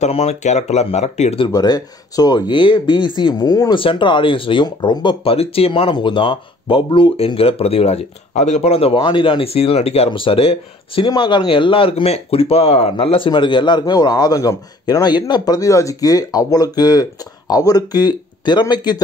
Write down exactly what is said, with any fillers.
தரமான கேரக்டரில் மிரட்டி எடுத்துருப்பாரு. ஸோ ஏபிசி மூணு சென்ட்ரல் ஆடியன்ஸ்லையும் ரொம்ப பரிச்சயமான முகம் தான் பப்ளு என்கிற பிரதீப்ராஜ். அதுக்கப்புறம் அந்த வாணிராணி சீரியல் நடிக்க ஆரம்பித்தார். சினிமாக்காரங்க எல்லாருக்குமே, குறிப்பாக நல்ல சினிமா எடுக்க எல்லாருக்குமே ஒரு ஆதங்கம். ஏன்னா என்ன பிரதீப்ராஜுக்கு அவ்வளோக்கு அவருக்கு திறமைக்கு